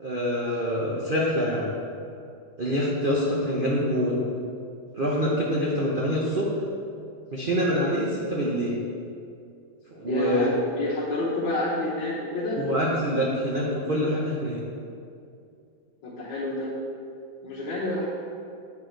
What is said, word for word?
آه في رحلة يعني. اليخت يا اسطى كان جامد موت. رحنا ركبنا اليخت من تمانية الصبح، مشينا من عليه ستة بالليل. و... ياه، بيحضروا لكم بقى اكل هناك وكده؟ واكل اكل هناك وكل حاجة هناك. طب ده حلو ده، ومش غالي بقى.